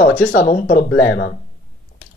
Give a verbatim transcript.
No, c'è stato un problema.